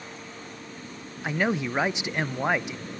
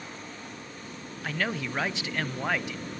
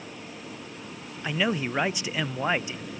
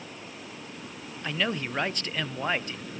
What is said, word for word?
I know he writes to M. White.